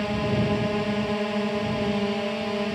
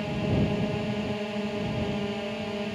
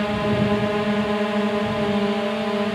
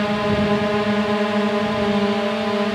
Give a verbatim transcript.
(no speech)